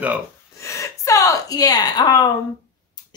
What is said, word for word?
Go. So, yeah, um,